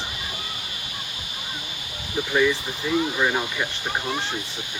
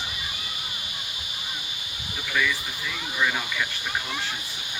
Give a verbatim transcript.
The play is the thing wherein I'll catch the conscience of the